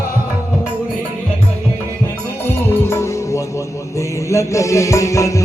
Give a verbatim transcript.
వందేళ్ళకైనను